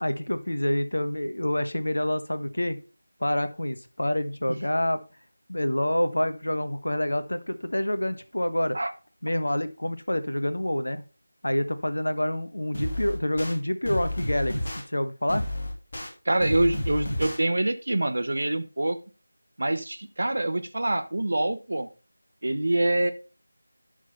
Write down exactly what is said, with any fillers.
Aí o que que eu fiz? Aí também eu achei melhor ela, sabe o quê? Parar com isso. Para de jogar, é LOL, vai jogar uma coisa legal. Tanto que eu tô até jogando, tipo, agora. Mesmo, ali, como eu te falei, tô jogando o WoW, né? Aí eu tô fazendo agora um, um Deep, tô jogando um Deep Rock Gallery. Você já ouviu falar? Cara, eu, eu, eu tenho ele aqui, mano. Eu joguei ele um pouco. Mas, cara, eu vou te falar, o LoL, pô, ele é.